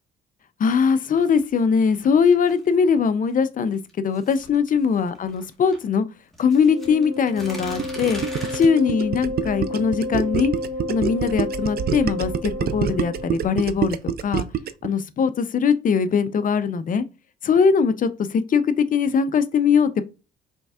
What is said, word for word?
ああ、そうですよね。そう言われてみれば思い出したんですけど、私のジムはあのスポーツのコミュニティみたいなのがあって、週に何回この時間にあのみんなで集まって、まあ、バスケットボールであったり、バレーボールとか、あのスポーツするっていうイベントがあるので、そういうのもちょっと積極的に参加してみようって